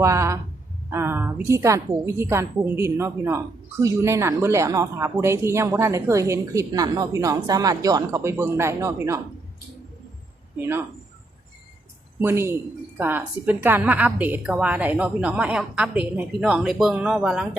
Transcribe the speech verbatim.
ว่าอ่าวิธีการปลูกวิธีการปรุงดินเนาะพี่น้องคืออยู่ในนั้นเบิดแล้วเนาะถ้าผู้ใดที่ยังบ่ทันได้เคยเห็นคลิปนั้นเนาะพี่น้องสามารถย้อนเข้าไปเบิ่งได้เนาะพี่น้องนี่เนาะมื้อนี้ก็สิเป็นการมาอัปเดตก็ว่าได้เนาะพี่น้องมาอัปเดตให้พี่น้องได้เบิ่งเนาะว่าหลัง